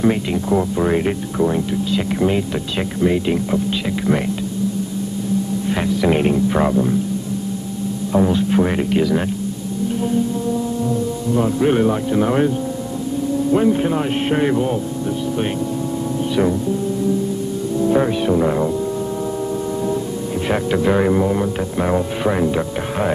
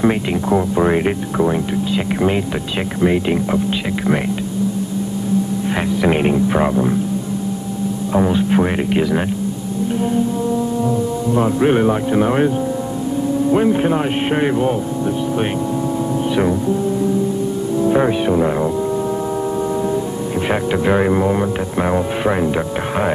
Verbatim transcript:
Checkmate Incorporated going to checkmate the checkmating of checkmate. Fascinating problem. Almost poetic, isn't it? What I'd really like to know is, when can I shave off this thing? Soon. Very soon, I hope. In fact, the very moment that my old friend, Doctor Hyde,